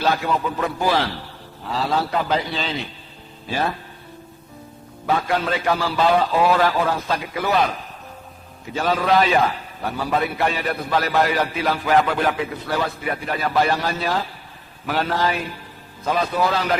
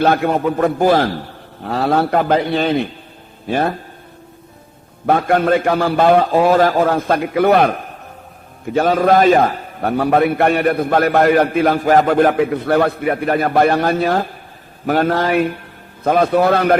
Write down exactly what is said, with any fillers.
laki maupun perempuan. Nah, langkah baiknya ini, ya. Bahkan mereka membawa orang-orang sakit keluar ke jalan raya dan membaringkannya di atas balai-balai dan tilang supaya apabila Petrus lewat setidak-tidaknya bayangannya mengenai salah seorang dari